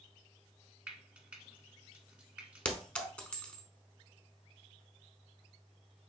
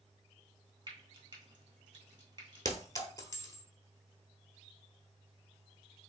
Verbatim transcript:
(no speech)